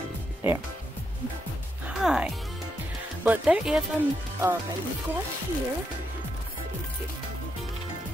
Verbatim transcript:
There. Hi. But there is a uh, baby squash here.